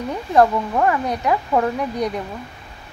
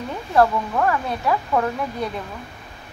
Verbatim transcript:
লবঙ্গ আমি এটা ফোড়নে দিয়ে দেব।